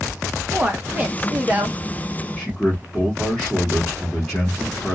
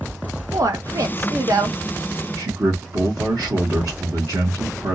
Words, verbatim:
Four minutes, Ludo. She gripped both our shoulders with a gentle press.